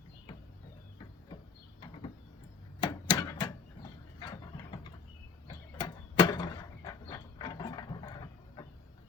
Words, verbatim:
(no speech)